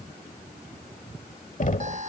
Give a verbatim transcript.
(no speech)